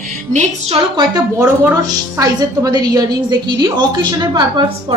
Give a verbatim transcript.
next চলো কয়েকটা বড় বড় সাইজের তোমাদের ইয়াররিংস দেখিয়ে দিই, অকেশনের পারপাস